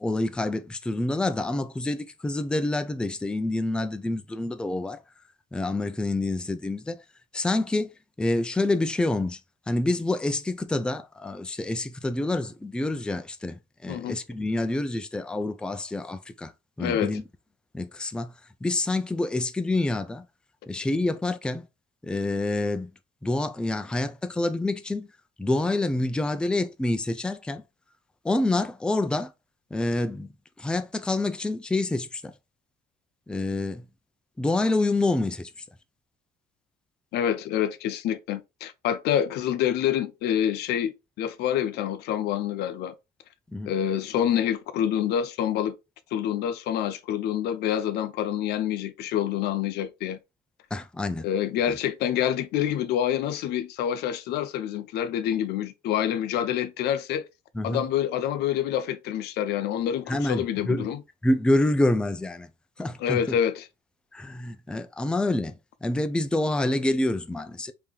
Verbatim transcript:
olayı kaybetmiş durumdalar da ama kuzeydeki Kızılderililerde de işte Indianlar dediğimiz durumda da o var. E, American Indians dediğimizde. Sanki e, şöyle bir şey olmuş. Hani biz bu eski kıtada işte eski kıta diyorlar diyoruz ya işte e, Hı hı. eski dünya diyoruz ya işte Avrupa, Asya, Afrika böyle Evet. bilim e, kısma. Biz sanki bu eski dünyada e, şeyi yaparken e, doğa yani hayatta kalabilmek için doğayla mücadele etmeyi seçerken onlar orada e, hayatta kalmak için şeyi seçmişler. E, doğayla uyumlu olmayı seçmişler. Evet, evet kesinlikle. Hatta Kızılderililerin e, şey lafı var ya bir tane Oturan Boğanlı galiba. Hı hı. E, son nehir kuruduğunda, son balık tutulduğunda, son ağaç kuruduğunda beyaz adam paranın yenmeyecek bir şey olduğunu anlayacak diye. Heh, aynen. E, gerçekten geldikleri gibi doğaya nasıl bir savaş açtılarsa bizimkiler dediğin gibi mü- doğayla mücadele ettilerse Hı hı. adam böyle adama böyle bir laf ettirmişler yani. Onların kutsalı Hemen bir de bu gö- durum. gö- görür görmez yani. Evet, evet. E, Ama öyle. E, Ve biz de o hale geliyoruz maalesef.